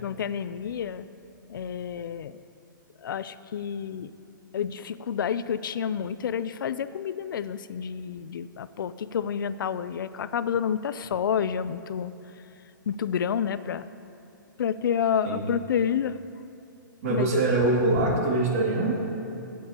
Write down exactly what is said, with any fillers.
não ter anemia, é, acho que a dificuldade que eu tinha muito era de fazer comida mesmo, assim, de, de ah, pô, o que, que eu vou inventar hoje? Aí eu acabo usando muita soja, muito, muito grão, né, pra, pra ter a, a proteína. Mas você era ovo lacto vegetariano?